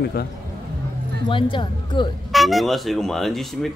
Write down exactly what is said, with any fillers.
완전 good. 이 와서 이거 많은 짓입니까?